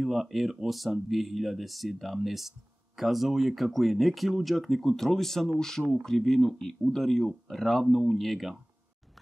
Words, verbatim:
er osam dvije hiljade sedamnaeste. Kazao je kako je neki luđak nekontrolisano ušao u krivinu i udario ravno u njega.